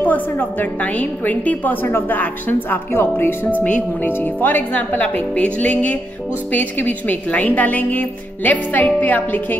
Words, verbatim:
Percent of the time twenty percent of the actions आपके operations में होने चाहिए। फॉर एग्जांपल आप एक पेज लेंगे, उस पेज के बीच में एक लाइन डालेंगे, लेफ्ट साइड पे आप लिखेंगे